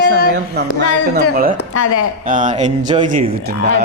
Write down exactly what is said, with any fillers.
സമയം നന്നായിട്ട് നമ്മള് എൻജോയ് ചെയ്തിട്ടുണ്ട്.